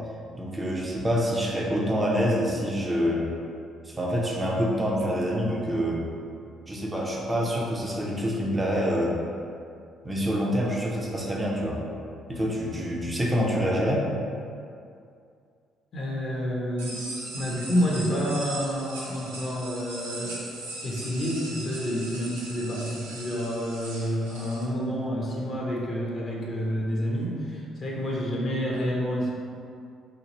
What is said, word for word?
Donc, heu, je sais pas si je serais autant à l'aise si je enfin, en fait, je mets un peu de temps à me faire des amis, donc, heu, je sais pas, je suis pas sûr que ce serait quelque chose qui me plairait, heu, mais sur le long terme, je suis sûr que ça se passerait bien, tu vois? Et toi, tu tu tu sais comment tu réagirais? Heu, bah, du coup, moi, j'ai pas encore, heu, essayé. C'est toi, tu avais dit même que tu faisais partie plusieurs, heu, à un moment, heu, six mois avec, heu, avec, heu, des amis. C'est vrai que moi, j'ai jamais réellement essayé